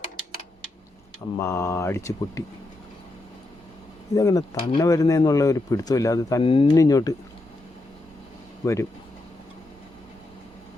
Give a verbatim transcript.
അമ്മ അടിച്ച് പൊട്ടി. ഇതങ്ങനെ തന്നെ വരുന്നതെന്നുള്ള ഒരു പിടുത്തമില്ല, അത് തന്നെ ഇങ്ങോട്ട് വരും.